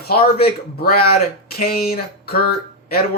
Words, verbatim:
Harvick, Brad, Kane, Kurt, Edward.